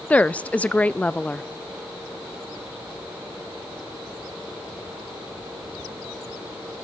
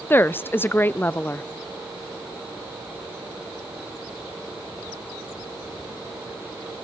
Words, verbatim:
Thirst is a great leveler.